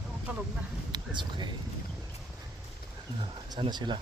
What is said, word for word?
Talog na. It's okay. Ano, sana sila.